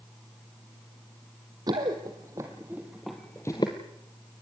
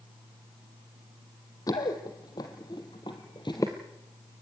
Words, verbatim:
(no speech)